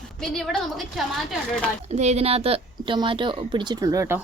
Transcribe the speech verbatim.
പിന്നെ ഇവിടെ നമുക്ക് ടൊമാറ്റോ ഉണ്ട് കേട്ടോ. ഇതിനകത്ത് ടൊമാറ്റോ പിടിച്ചിട്ടുണ്ട് കേട്ടോ.